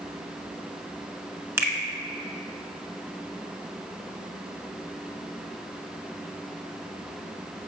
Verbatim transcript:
(no speech)